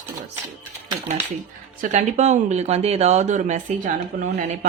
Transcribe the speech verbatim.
So கண்டிப்பாக உங்களுக்கு வந்து ஏதாவது ஒரு மெசேஜ் அனுப்பணும்னு நினைப்பாங்க.